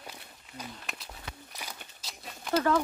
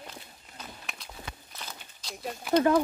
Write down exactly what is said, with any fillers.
तो डॉग